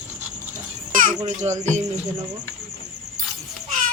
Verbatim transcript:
অল্প করে জল দিয়ে মেখে নেবো।